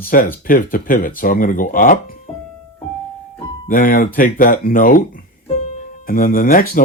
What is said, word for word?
It says pivot to pivot. So I'm going to go up. Then I'm going to take that note. And then the next note